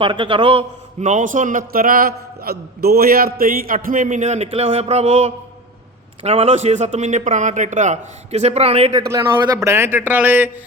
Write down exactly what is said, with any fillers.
ਫਰਕ ਕਰੋ। ਨੌ ਸੌ ਉਣਹੱਤਰ ਆ ਦੋ ਹਜ਼ਾਰ ਤੇਈ ਅੱਠਵੇਂ ਮਹੀਨੇ ਦਾ ਨਿਕਲਿਆ ਹੋਇਆ ਭਰਾਵੋ। ਮੰਨ ਲਓ ਛੇ ਸੱਤ ਮਹੀਨੇ ਪੁਰਾਣਾ ਟਰੈਕਟਰ ਆ। ਕਿਸੇ ਭਰਾ ਨੇ ਇਹ ਟਰੈਕਟਰ ਲੈਣਾ ਹੋਵੇ ਤਾਂ ਬੜੈਂ ਟਰੈਕਟਰ ਵਾਲੇ